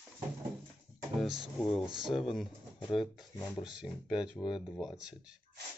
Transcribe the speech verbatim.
эс о эл семь Red номер семь пять вэ двадцать.